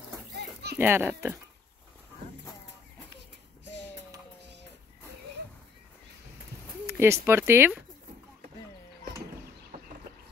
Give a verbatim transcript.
Yarată. Ești sportiv?